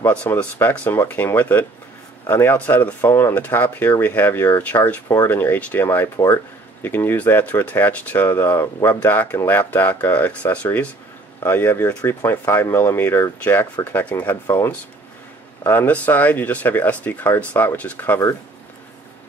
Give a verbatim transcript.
about some of the specs and what came with it. On the outside of the phone, on the top here, we have your charge port and your H D M I port. You can use that to attach to the web dock and lap dock uh, accessories. Uh, you have your three point five millimeter jack for connecting headphones. On this side, you just have your S D card slot, which is covered.